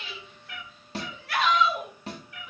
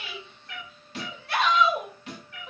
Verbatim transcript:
(no speech)